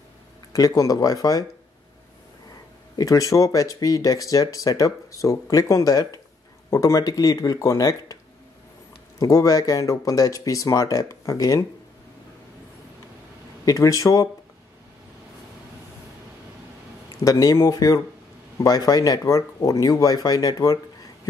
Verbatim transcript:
Click on the Wi-Fi. It will show up H P DeskJet setup. So click on that. Automatically it will connect. Go back and open the H P Smart app again. It will show up the name of your Wi-Fi network or new Wi-Fi network.